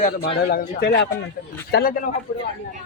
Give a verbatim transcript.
भाडं लागेल. चला आपण नंतर चला चला पुढे.